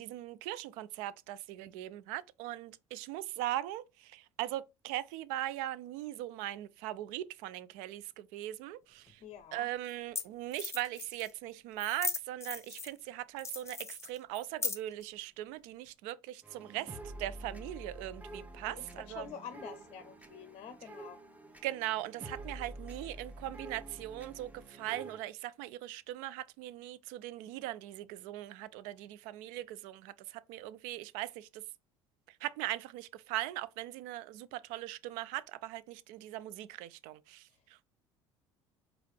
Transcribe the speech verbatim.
diesem Kirchenkonzert, das sie gegeben hat. Und ich muss sagen, also Kathy war ja nie so mein Favorit von den Kellys gewesen. Ja. Ähm, nicht, weil ich sie jetzt nicht mag, sondern ich finde, sie hat halt so eine extrem außergewöhnliche Stimme, die nicht wirklich zum Rest der Familie irgendwie passt. Das ist also schon so anders irgendwie, ne? Genau. Genau, und das hat mir halt nie in Kombination so gefallen. Oder ich sag mal, ihre Stimme hat mir nie zu den Liedern, die sie gesungen hat oder die die Familie gesungen hat. Das hat mir irgendwie, ich weiß nicht, das hat mir einfach nicht gefallen, auch wenn sie eine super tolle Stimme hat, aber halt nicht in dieser Musikrichtung.